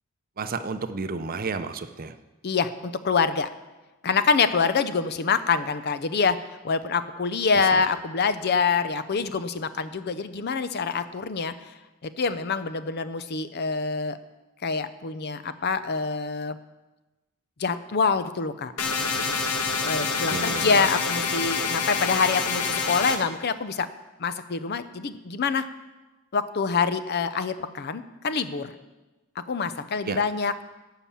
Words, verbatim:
Masak untuk di rumah ya maksudnya? Iya, untuk keluarga. Karena kan ya keluarga juga musti makan kan, Kak. Jadi ya walaupun aku Iya sih. kuliah, aku belajar, ya akunya juga musti makan juga. Jadi gimana nih cara aturnya? Itu ya memang bener-bener musti, eee, kayak punya apa, eee, jadwal gitu loh, Kak. Eee, pulang Iya kerja iya. aku musti ngapain, pada hari aku musti sekolah ya nggak mungkin aku bisa masak di rumah. Jadi gimana waktu hari, eee, akhir pekan, kan libur, aku masaknya lebih Iya. banyak.